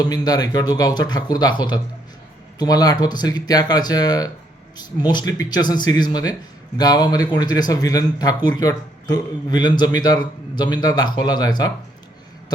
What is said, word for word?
जमीनदार आहे किंवा जो गावचा ठाकूर दाखवतात. तुम्हाला आठवत असेल की त्या काळच्या मोस्टली पिक्चर्स अँड सिरीजमध्ये गावामध्ये कोणीतरी असा विलन ठाकूर किंवा विलन जमीनदार जमीनदार दाखवला जायचा.